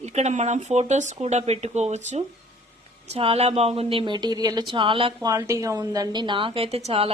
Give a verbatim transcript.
ఇక్కడ మనం ఫొటోస్ కూడా పెట్టుకోవచ్చు. చాలా బాగుంది మెటీరియల్, చాలా క్వాలిటీగా ఉందండి. నాకైతే చాలా